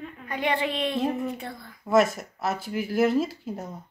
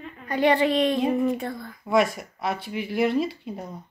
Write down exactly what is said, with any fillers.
А Лера ей не дала. Вася, а тебе Лера ниток не дала?